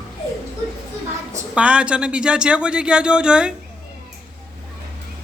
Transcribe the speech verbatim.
પાંચ અને બીજા છે કોઈ જગ્યા જો જોઈ